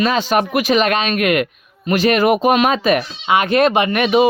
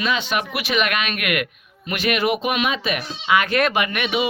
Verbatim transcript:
ना सब कुछ लगाएंगे, मुझे रोको मत, आगे बढ़ने दो।